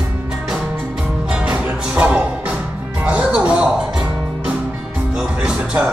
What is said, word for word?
I'm in trouble. I hit the wall. No place to turn.